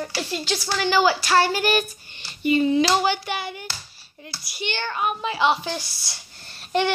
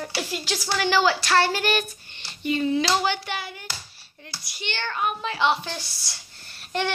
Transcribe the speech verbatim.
if you just want to know what time it is, you know what that is. And it's here on my office.